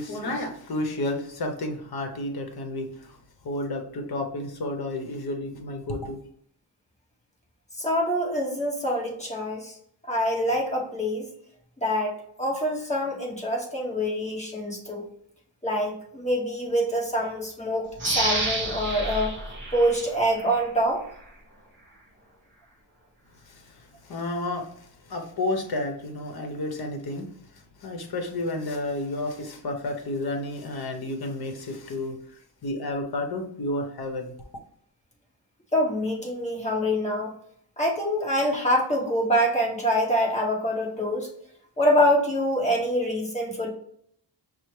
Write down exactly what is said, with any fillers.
Crucial, something hearty that can be hold up to topping soda is usually my go-to. Sourdough is a solid choice. I like a place that offers some interesting variations too, like maybe with uh, some smoked salmon or a poached egg on top. Uh, a post tag, you know, elevates anything, uh, especially when the yolk is perfectly runny and you can mix it to the avocado, pure heaven. You're making me hungry now. I think I'll have to go back and try that avocado toast. What about you? Any recent food